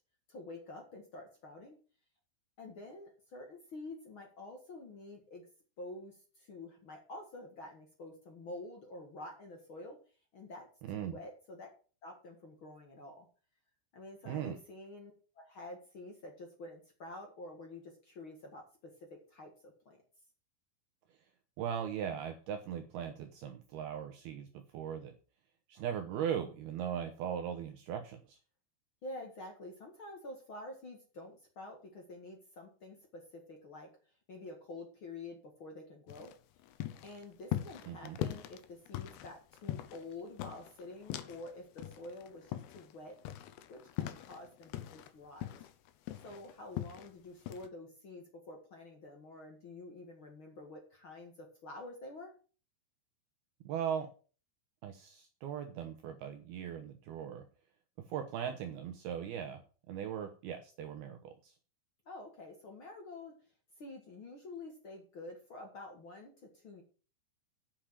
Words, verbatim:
to wake up and start sprouting. And then certain seeds might also need exposed to, might also have gotten exposed to mold or rot in the soil, and that's too Mm. wet. So that can stop them from growing at all. I mean, so have you Mm. seen or had seeds that just wouldn't sprout, or were you just curious about specific types of plants? Well, yeah, I've definitely planted some flower seeds before that just never grew, even though I followed all the instructions. Yeah, exactly. Sometimes those flower seeds don't sprout because they need something specific, like maybe a cold period before they can grow. And this can Hmm. happen if the seeds got too old while sitting or if the soil was just too wet, which can cause them to just rot. So, how long did you store those seeds before planting them, or do you even remember what kinds of flowers they were? Well, I stored them for about a year in the drawer before planting them, so yeah. And they were, yes, they were marigolds. Oh, okay. So, marigold seeds usually stay good for about one to two